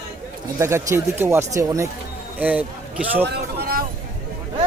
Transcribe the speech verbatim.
দেখাচ্ছে। এইদিকেও আসছে অনেক কৃষক